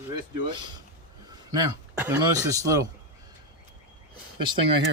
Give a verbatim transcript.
Let's do it. Now, you'll notice this little, this thing right here.